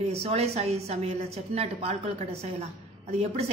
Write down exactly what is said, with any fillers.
சோலை சாயி சமையல்ல செட்டிநாட்டு பால் கொழுக்கட்டை செய்யலாம். அது எப்படி